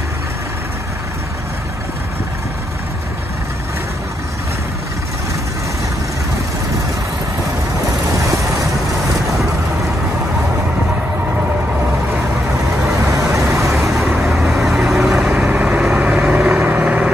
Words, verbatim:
(no speech)